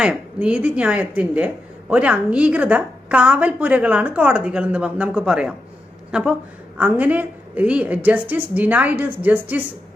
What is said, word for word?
നീതിന്യായത്തിൻ്റെ ഒരു അംഗീകൃത കാവൽപ്പുരകളാണ് കോടതികൾ എന്ന് നമുക്ക് പറയാം. അപ്പോൾ അങ്ങനെ ഈ ജസ്റ്റിസ് ഡിനൈഡ്, ജസ്റ്റിസ്